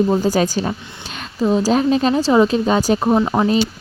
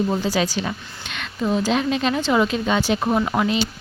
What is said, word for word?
বলতে চাইছিলাম। তো যাই হোক না কেন, চড়কের গাছ এখন অনেক